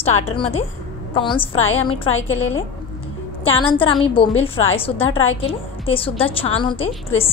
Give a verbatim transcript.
स्टार्टरमध्ये prawns fry आम्ही try केलेले. त्यानंतर आम्ही बोंबील फ्रायसुद्धा ट्राय केले, ते सुद्धा छान होते, क्रिस्पी